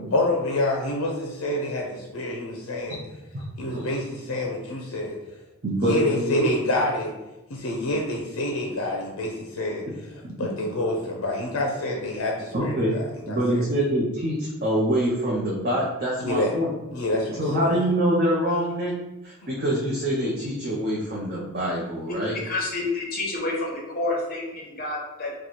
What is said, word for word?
Hold on, beyond. He wasn't saying they had the spirit. He was saying, he was basically saying what you said. But, yeah, they say they got it. He said, yeah, they say they got it. He basically said, but they go with the body. He's not saying they have the spirit okay. of God. But he said they teach away from the body. That's yeah, my point. Yeah, that's so how do you know they're wrong then? Because you say they teach away from the Bible, right? Because they, they teach away from the core thing in God that